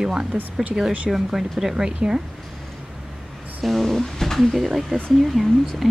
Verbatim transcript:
you want this particular shoe, I'm going to put it right here. So you get it like this in your hand, and